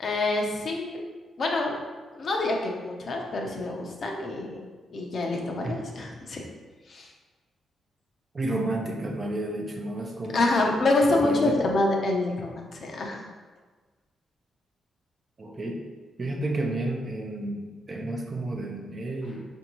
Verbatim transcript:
Eh, sí, bueno, no diría que muchas, pero sí me gustan y, y ya he visto varias. Sí. Muy románticas me había dicho, ¿no? Es como Ajá, me gusta mucho el parte. tema del romance. Ajá. Ok. Fíjate que a mí en, en temas como de anime